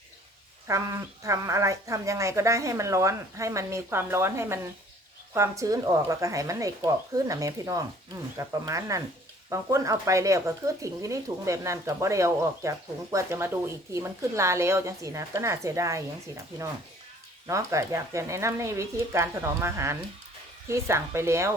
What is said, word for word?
ทำทำอะไรทำยังไงก็ได้ให้มันร้อนให้มันมีความร้อนให้มันความชื้นออกแล้วก็ให้มันในกรอบขึ้นนะแม่พี่น้องอืมกับประมาณนั้นบางคนเอาไปแล้วก็คือทิ้งอยู่ในถุงแบบนั้นกับบ่ได้เอาออกจากถุงกว่าจะมาดูอีกทีมันขึ้นลาแล้วจังสินะก็น่าเสียดายอย่างสินะพี่น้องเนาะก็อยากจะแนะนำในวิธีการถนอมอาหารที่สั่งไปแล้ว